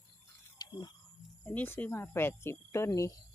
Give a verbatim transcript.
อันนี้ซื้อมาแปดสิบต้นนี้